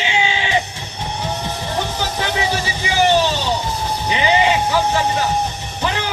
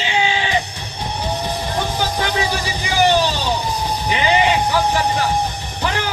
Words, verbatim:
한번 더 해주십시오. 네, 감사합니다. 바로